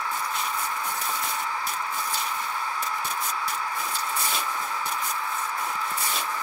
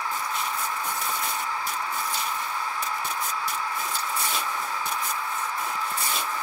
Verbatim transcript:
(no speech)